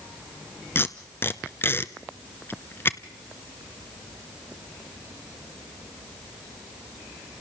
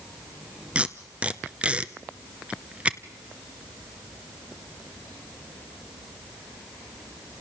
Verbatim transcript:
(no speech)